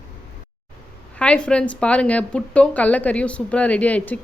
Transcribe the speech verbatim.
Hi friends, பாருங்கள் புட்டும் கடலக்கறியும் சூப்பராக ready ஆகிடுச்சு.